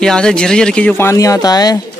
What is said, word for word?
यहाँ से झिरझिर के जो पानी आता है